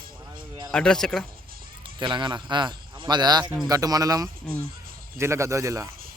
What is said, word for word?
Address ఎక్కడ? తెలంగాణ. మాదా గట్టు మండలం, జిల్లా గద్వాల జిల్లా.